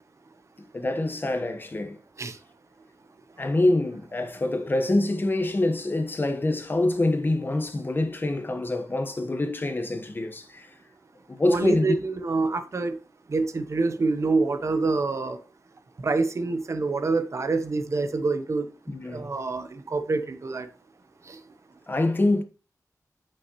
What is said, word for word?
That is sad, actually. I mean, uh, for the present situation, it's it's like this. How it's going to be once bullet train comes up, once the bullet train is introduced? What's going Only to be? then, uh, after it gets introduced, we will know what are the pricings and what are the tariffs these guys are going to Mm. uh, incorporate into that. I think